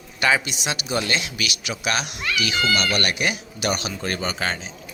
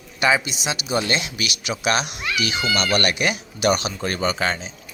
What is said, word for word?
তাৰ পিছত গ'লে বিশ টকা দি সোমাব লাগে দৰ্শন কৰিবৰ কাৰণে।